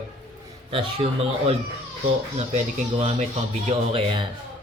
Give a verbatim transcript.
Tapos yung mga old po na pwede kayong gumamit pang video okay yan.